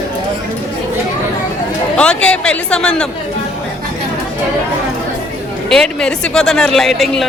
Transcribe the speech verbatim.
Okay, పెళ్లి సంబంధం. ఏంటి మెరిసిపోతున్నారు లైటింగ్ లో?